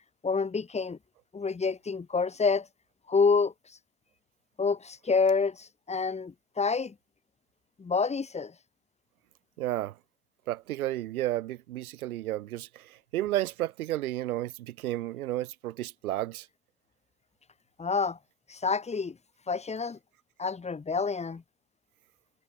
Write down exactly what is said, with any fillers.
Women became rejecting corsets, hoops, hoop skirts, and tight bodices. Yeah, practically, yeah, ba- basically, yeah, because hemlines practically, you know, it became, you know, it's protest flags. Oh, exactly. Fashion as, as rebellion.